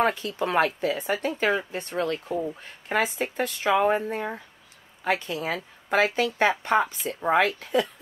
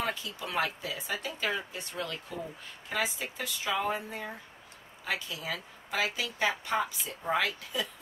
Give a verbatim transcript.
want to keep them like this. I think they're just really cool. Can I stick the straw in there? I can, but I think that pops it, right?